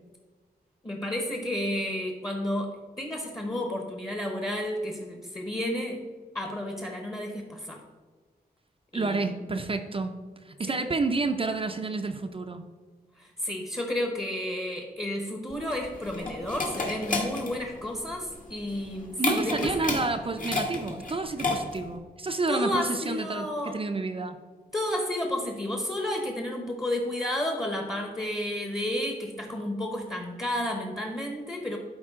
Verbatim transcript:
Me parece que cuando tengas esta nueva oportunidad laboral que se, se viene, aprovechala, no la dejes pasar. Lo haré, perfecto. Estaré pendiente ahora de las señales del futuro. Sí, yo creo que el futuro es prometedor, se ven muy buenas cosas y... No me salió nada pues, negativo, todo ha sido positivo. Esto ha sido todo la mejor sesión sido... de todo que he tenido en mi vida. Todo ha sido positivo, solo hay que tener un poco de cuidado con la parte de que estás como un poco estancada mentalmente, pero